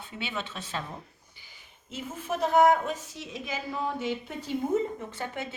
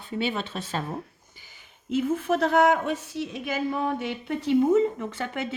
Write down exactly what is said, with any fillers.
parfumer votre savon. Il vous faudra aussi également des petits moules, donc ça peut être des